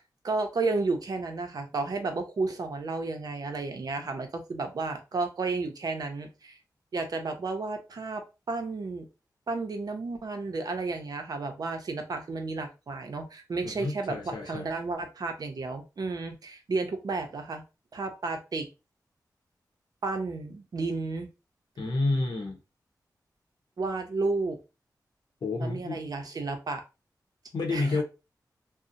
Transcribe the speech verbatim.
ก็ ก็ยังอยู่แค่นั้นน่ะค่ะ ต่อให้แบบว่าครูสอนเรายังไง อะไรอย่างเงี้ยค่ะ มันก็คือแบบว่า ก็ ก็ยังอยู่แค่นั้น อยากจะแบบว่าวาดภาพ ปั้น ปั้นดินน้ำมัน หรืออะไรอย่างเงี้ยค่ะ แบบว่าศิลปะคือมันมีหลากหลายเนาะ ไม่ใชอือฮ่ึ แค่ใแบบว่าทางช่ ๆ ๆ ด้านวาดภาพอย่างเดียว อืม เรียนทุกแบบแล้วค่ะ ภาพบาติก ปั้นดิน อืม วาดรูป โอ้โฮ แล้วมีอะไรอม ีกอะศิลปะ? ไม่ได้มีแค่